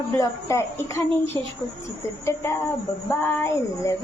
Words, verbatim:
ব্লগটা এখানেই শেষ করছি। তো টাটা, বাই বাই।